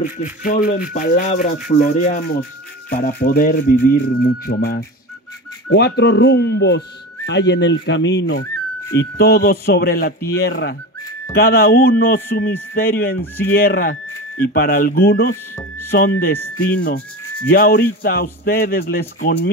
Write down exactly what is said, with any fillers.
porque solo en palabras floreamos para poder vivir mucho más. Cuatro rumbos hay en el camino y todos sobre la tierra. Cada uno su misterio encierra y para algunos son destino. Y ahorita a ustedes les conmigo.